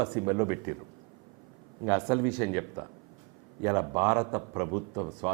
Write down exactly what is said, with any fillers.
సీమల్లో పెట్టిర్రు. ఇంకా అసలు విషయం చెప్తా, ఇలా భారత ప్రభుత్వం